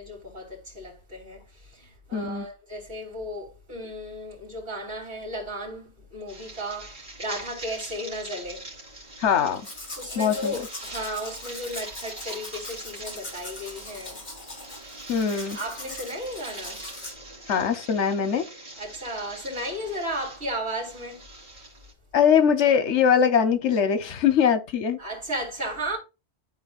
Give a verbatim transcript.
जो बहुत अच्छे लगते हैं। uh, जैसे वो जो गाना है लगान मूवी का, राधा कैसे न जले, हाँ उसमें जो हाँ उसमें जो नटखट तरीके से चीजें बताई गई हैं। हम्म आपने सुना है गाना? हाँ सुना है मैंने। अच्छा सुनाइए जरा आपकी आवाज में। अरे मुझे ये वाला गाने की लिरिक्स नहीं आती है। अच्छा अच्छा हाँ